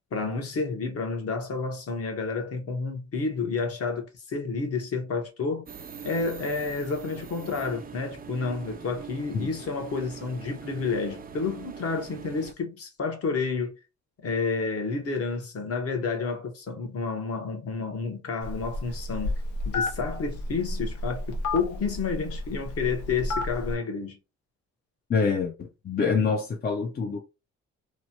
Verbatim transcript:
para nos servir, para nos dar salvação, e a galera tem corrompido e achado que ser líder, ser pastor, é, é exatamente o contrário, né? Tipo, não, eu tô aqui, isso é uma posição de privilégio. Pelo contrário, se entendesse que pastoreio, é, liderança, na verdade, é uma profissão, uma, uma, uma, um cargo, uma função de sacrifícios, acho que pouquíssima gente iam querer ter esse cargo na igreja. É, é, nossa, você falou tudo.